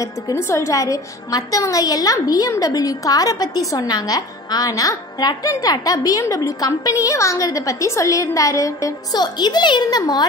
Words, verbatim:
க்குன்னு சொல்றாரு. மற்றவங்க எல்லாம் பிஎம்டபிள்யூ காரை பத்தி சொன்னாங்க, ஆனா ரத்தன் டாட்டா பிஎம்டபிள்யூ கம்பெனியே வாங்குறத பத்தி சொல்லியிருந்தாரு. ஸோ இதுல இருந்த